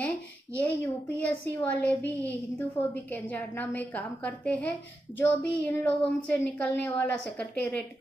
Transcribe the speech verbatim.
ये यूपीएससी वाले भी हिंदूफोबिक एजेंडा में काम करते हैं। जो भी इन लोगों से निकलने वाला सेक्रेटेरिएट